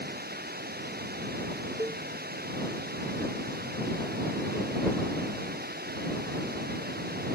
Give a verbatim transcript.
(no speech)